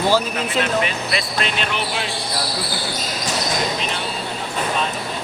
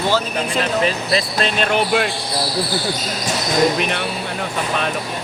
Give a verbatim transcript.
Mukha ni Vincent, no? Best, best friend ni Robert. Ubi ng ano, Sampalok yan.